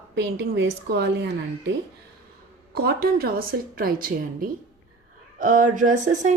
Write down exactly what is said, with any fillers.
Painting వేసుకోవాలి అని అంటే కాటన్ రా సిల్క్ ట్రై చేయండి. డ్రెస్సెస్